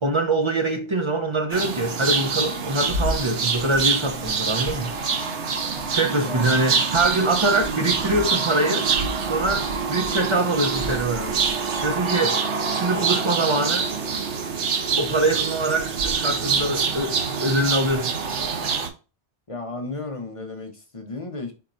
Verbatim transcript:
onların olduğu yere gittiğim zaman onlara diyorum ki hadi buluşalım. Onlar da tamam diyor. Bu kadar bir sattınız, anladın mı? Şey yapıyorsun yani her gün atarak biriktiriyorsun parayı. Sonra büyük şekat alıyorsun seni böyle. Diyorsun ki şimdi buluşma zamanı. O parayı kullanarak kartında ödülünü alıyorsun. Ya anlıyorum ne demek istediğini de